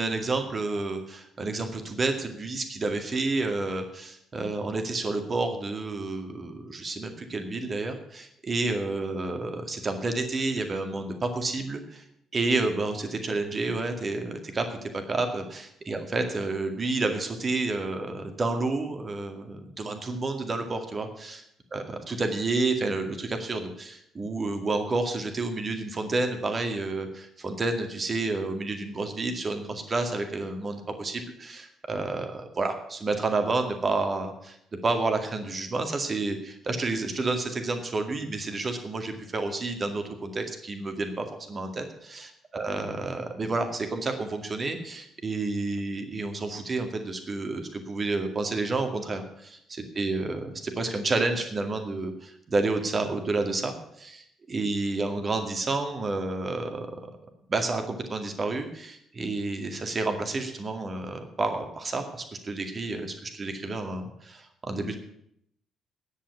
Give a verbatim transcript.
Un exemple, heu, un exemple tout bête, lui, ce qu'il avait fait, heu heu, on était sur le bord de, heu, je sais même plus quelle ville d'ailleurs et heu, c'était en plein été, il y avait un monde pas possible et heu, bah, on s'était challengé: «Ouais, tu es, heu, tu es cap ou tu es pas cap?» Et en fait, heu, lui, il avait sauté, heu, dans l'eau, heu, devant tout le monde dans le port, tu vois? Heu, tout habillé, enfin le le truc absurde. Ou, heu, ou encore se jeter au milieu d'une fontaine, pareil, heu, fontaine, tu sais, heu, au milieu d'une grosse ville, sur une grosse place avec, heu, un monde pas possible. Heu, voilà, se mettre en avant, ne pas ne pas avoir la crainte du jugement, ça c'est là je te les je te donne cet exemple sur lui, mais c'est des choses que moi j'ai pu faire aussi dans d'autres contextes qui me viennent pas forcément en tête. Heu, mais voilà, c'est comme ça qu'on fonctionnait et et on s'en foutait en fait de ce que ce que pouvaient, heu, penser les gens, au contraire. C'était, heu, c'était presque un challenge finalement de d'aller au de ça au-delà de ça et en grandissant, heu, bah, ça a complètement disparu et ça s'est remplacé justement, heu, par, par ça, par ce que je te décris, heu, ce que je te décrivais en en début